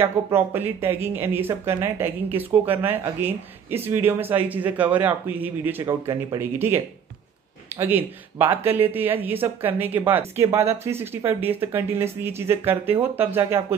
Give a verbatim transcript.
आपको properly tagging and ये सब करना है, टैगिंग किसको करना है, अगेन इस वीडियो में सारी चीजें कवर है, आपको यही वीडियो चेकआउट करनी पड़ेगी, ठीक है। अगेन बात कर लेते हैं यार, ये सब करने के बाद इसके बाद आप थ्री सिक्सटी फाइव डेज तक कंटिन्यूअसली ये चीजें करते हो, तब जाके आपको